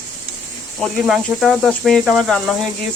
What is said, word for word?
মুরগির মাংসটা দশ মিনিট আমার রান্না হয়ে গিয়েছে।